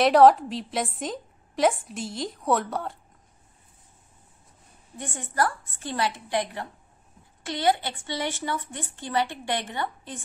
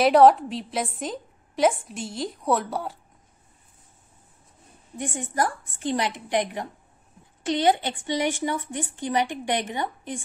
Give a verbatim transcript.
A dot B plus C plus D E whole bar. This is the schematic diagram. Clear explanation of this schematic diagram is